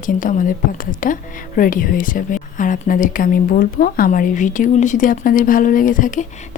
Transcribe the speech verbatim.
কিন্তু আমাদের পাতাটা রেডি হয়ে যাবে। আর আপনাদেরকে আমি বলবো আমার এই ভিডিওগুলো যদি আপনাদের ভালো লেগে থাকে